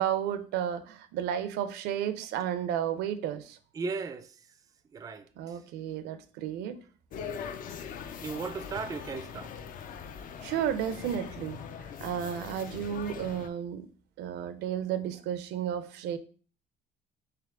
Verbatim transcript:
about uh, the life of chefs and uh, waiters. Yes, right. Okay, that's great. You want to start? You can start. Sure, definitely. Uh, as you um, uh, tell the discussing of chef